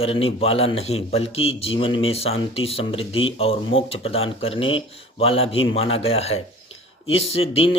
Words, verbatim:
करने वाला नहीं बल्कि जीवन में शांति, समृद्धि और मोक्ष प्रदान करने वाला भी माना गया है। इस दिन